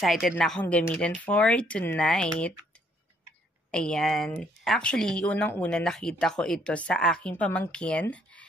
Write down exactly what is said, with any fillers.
excited na akong gamitin for tonight. Ayan. Actually, unang-una nakita ko ito sa aking pamangkin